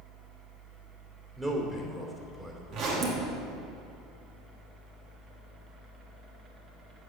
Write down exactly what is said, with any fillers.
No, Bancroft replied.